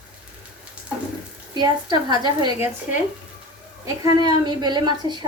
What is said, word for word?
পেঁয়াজটা ভাজা হয়ে গেছে। এখানে আমি বেলে মাছের